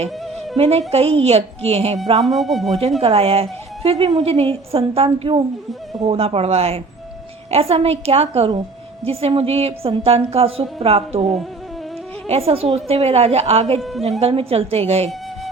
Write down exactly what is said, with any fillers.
मैंने कई यज्ञ किए हैं, ब्राह्मणों को भोजन कराया है, फिर भी मुझे संतान क्यों होना पड़ रहा है? ऐसा मैं क्या करूं जिससे मुझे संतान का सुख प्राप्त हो? ऐसा सोचते हुए राजा आगे जंगल में चलते गए